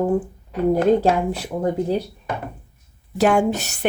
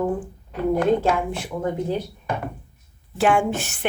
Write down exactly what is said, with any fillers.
günleri gelmiş olabilir. Gelmişse